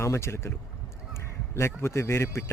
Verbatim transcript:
రామచిలుకలు లేకపోతే వేరే పిట్ట